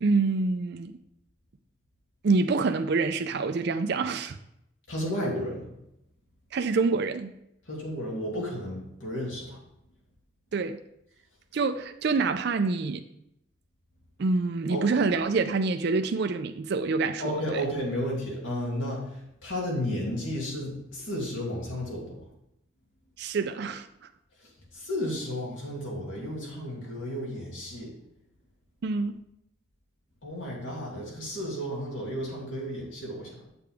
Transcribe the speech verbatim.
嗯，你不可能不认识他，我就这样讲。他是外国人，他是中国人。他是中国人，我不可能不认识他。对，就就哪怕你，嗯，你不是很哦了解他，你也绝对听过这个名字，我就敢说，，OK 对。OK，没问题。嗯，那他的年纪是四十往上走的吗？是的。四十往上走的，又唱歌又演戏。嗯。Oh my god，这个四十往上走的又唱歌又演戏的，我想